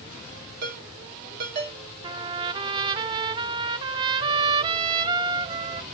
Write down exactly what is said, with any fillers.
(no speech)